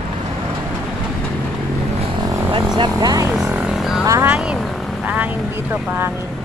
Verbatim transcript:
What's up guys? Pahangin. Pahangin dito, pahangin.